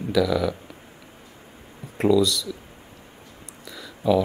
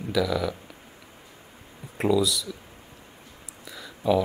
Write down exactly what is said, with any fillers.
the close or